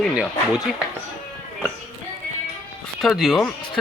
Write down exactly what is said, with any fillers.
있네요. 뭐지? 스타디움?